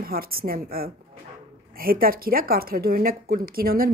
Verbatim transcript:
հարցնեմ, հետարքիր է կարդալ, օրինակ կինոներ